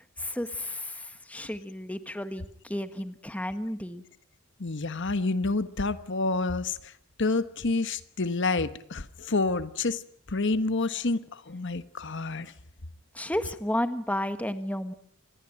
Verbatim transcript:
So s- she literally gave him candy. Yeah, you know, that was Turkish delight for just brainwashing. Oh my god. Just one bite and your